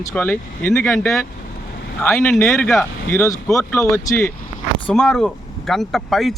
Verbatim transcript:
ఉంచుకోవాలి. ఎందుకంటే ఆయన నేరుగా ఈరోజు కోర్టులో వచ్చి సుమారు గంట పై